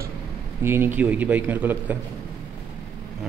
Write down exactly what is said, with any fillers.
ये नहीं की होगी बाइक मेरे को लगता है।